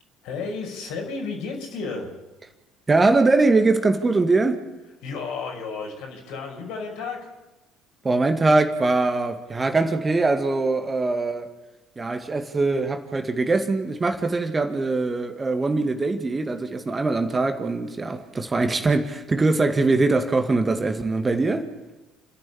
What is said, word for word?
Hey Sammy, wie geht's dir? Ja, hallo Danny, mir geht's ganz gut und dir? Ja, ja, ich kann nicht klagen. Wie war dein Tag? Boah, mein Tag war ja ganz okay. Also äh, ja, ich esse, habe heute gegessen. Ich mache tatsächlich gerade eine äh, One-Meal-a-Day-Diät, also ich esse nur einmal am Tag und ja, das war eigentlich meine die größte Aktivität, das Kochen und das Essen. Und bei dir?